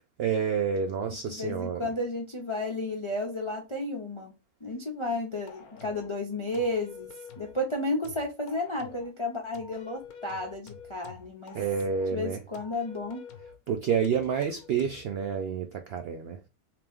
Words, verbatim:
É, nossa De vez em senhora. quando a gente vai ali em Ilhéus e lá tem uma. A gente vai de- cada dois meses. Depois também não consegue fazer nada, porque fica com a barriga lotada de carne, mas de É, vez em né? quando é bom. Porque aí é mais peixe, né? Aí em Itacaré, né?